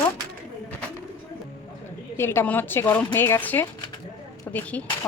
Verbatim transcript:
তেলটা মনে হচ্ছে গরম হয়ে গেছে, তো দেখি